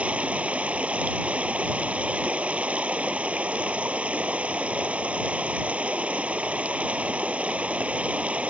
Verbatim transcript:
(no speech)